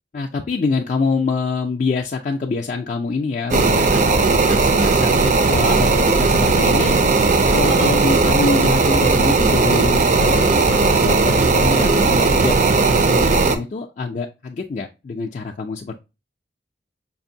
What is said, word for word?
Nah, tapi dengan kamu membiasakan kebiasaan kamu ini ya, menggunakan aplikasi yang satu eee, notifikasi seperti ini, apakah kalau menurut kamu berhasil kayak begitu dengan, eee, metode ini yang membuat kamu tuh agak kaget nggak dengan cara kamu sepert